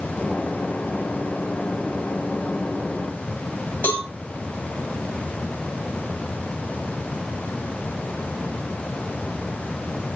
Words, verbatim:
(no speech)